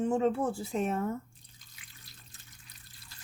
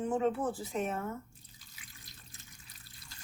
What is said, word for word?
물을 부어주세요.